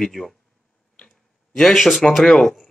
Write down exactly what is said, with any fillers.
видео. Я еще смотрел